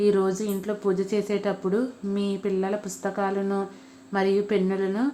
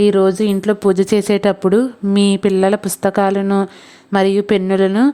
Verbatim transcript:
ఈరోజు ఇంట్లో పూజ చేసేటప్పుడు మీ పిల్లల పుస్తకాలను మరియు పెన్నులను